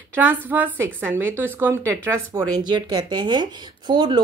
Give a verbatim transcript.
Transverse section में तो इसको हम टेट्रास्पोरेंजिएट कहते हैं। फोर